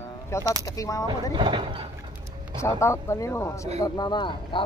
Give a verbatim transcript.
Shoutout ka kay mama mo, dali. Shoutout kami mo. Shoutout mama.